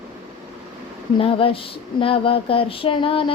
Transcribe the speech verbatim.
नवश नवकर्षणानां